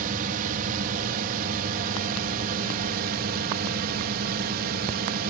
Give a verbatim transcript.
(no speech)